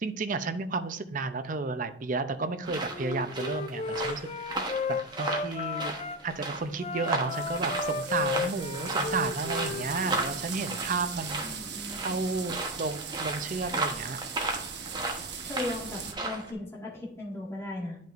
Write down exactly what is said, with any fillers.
จริงๆอ่ะฉันมีความรู้สึกนานแล้วเธอหลายปีแล้วแต่ก็ไม่เคยแบบพยายามจะเริ่มเนี่ยแต่ฉันรู้สึกแบบบางทีอาจจะเป็นคนคิดเยอะอะเนาะฉันก็แบบสงสารหมูสงสารอะไรอย่างเงี้ยแล้วฉันเห็นภาพมันเข้าลงลงเชือกอะไรอย่างเงี้ยเธอลองแบบลองกินสักอาทิตย์หนึ่งดูก็ได้นะ